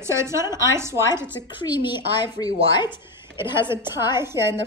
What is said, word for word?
So it's not an ice white, it's a creamy ivory white. It has a tie here in the